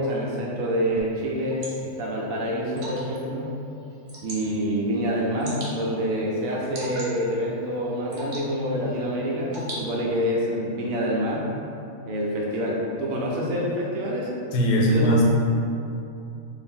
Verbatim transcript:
En el centro de Chile está Valparaíso, por ejemplo, y Viña del Mar, donde se hace el evento más grande como de Latinoamérica, que se supone que es en Viña del Mar, el festival. ¿Tú conoces el festival ese? Sí, eso es más.